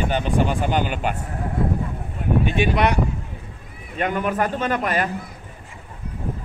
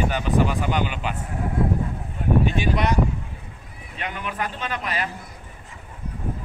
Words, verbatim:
Kita bersama-sama melepas. Izin Pak, yang nomor satu mana Pak ya?